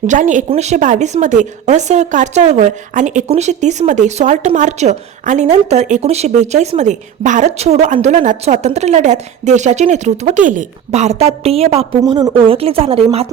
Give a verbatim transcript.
ज्यांनी एकोणीसशे बावीस मध्ये असहकार चळवळ आणि एकोणीसशे तीस मध्ये सॉल्ट मार्च आणि नंतर एकोणीसशे बेचाळीस मध्ये भारत छोडो आंदोलनात स्वातंत्र्य लढ्यात देशाचे नेतृत्व केले। भारतात प्रिय बापू म्हणून ओळखले जाणारे महात्मा